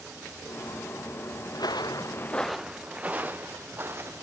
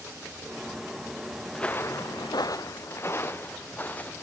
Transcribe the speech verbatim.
(no speech)